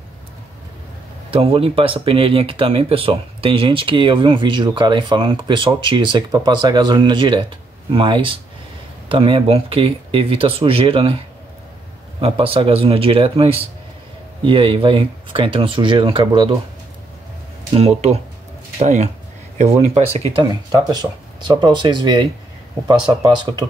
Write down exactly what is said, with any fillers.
Então vou limpar essa peneirinha aqui também, pessoal. Tem gente que eu vi um vídeo do cara aí falando que o pessoal tira isso aqui para passar gasolina direto, mas também é bom porque evita sujeira, né? Vai passar gasolina direto, mas e aí, vai ficar entrando sujeira no carburador, no motor? Tá aí, ó. Eu vou limpar isso aqui também, tá, pessoal? Só para vocês verem aí o passo a passo que eu tô